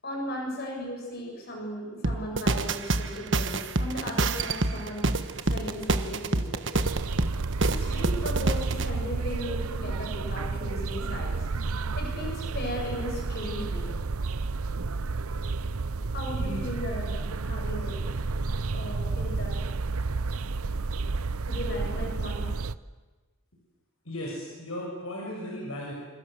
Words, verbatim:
On one side you see some someone migrating to place, on the other side someone sending something to you. Each of those sending really together without changing sides. It feels fair in a strange way. How do you feel uh, having it uh, in the real life like one? Yes, your point is very valid.